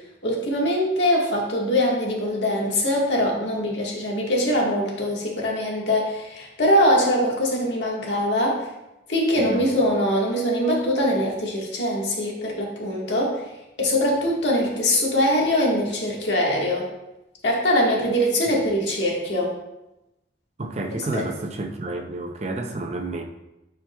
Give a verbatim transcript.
Ultimamente ho fatto due anni di pole dance, però non mi piace cioè mi piaceva molto sicuramente, però c'era qualcosa che mi mancava finché non mi sono non mi sono imbattuta nelle arti circensi, per l'appunto, e soprattutto nel tessuto aereo e nel cerchio aereo. In realtà la mia predilezione è per il cerchio. Ok, che cos'è questo Rispe cerchio aereo? Che adesso non è in mente.